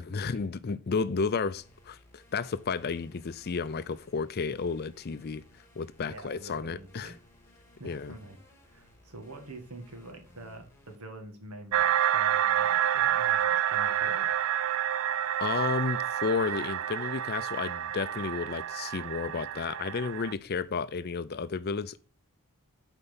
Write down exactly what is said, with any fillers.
those are that's a fight that you need to see on like a four K OLED T V with backlights yeah, on it. Yeah. So what do you think of like the the villain's main Um, for the Infinity Castle, I definitely would like to see more about that. I didn't really care about any of the other villains